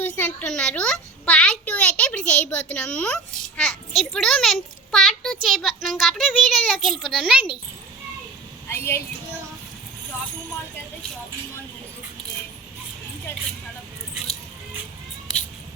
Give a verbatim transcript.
చూసినట్టున్నారు. Part two అయితే ఇప్పుడు చేయబోతున్నాము. ఇప్పుడు మేము పార్ట్ టూ చేయబోతున్నాం కాబట్టి వీడియోలోకి వెళ్ళిపోతాం రండి. షాపింగ్ మాల్కి వెళ్తే షాపింగ్ మాల్ చాలా